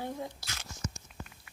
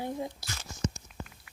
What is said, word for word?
Mas aqui.